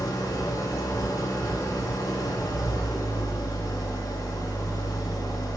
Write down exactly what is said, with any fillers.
(no speech)